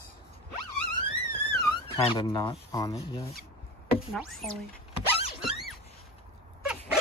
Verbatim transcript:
Kind of not on it yet. Not fully.